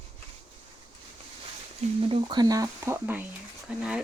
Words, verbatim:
มาดูขนาดเพาะใบขนาด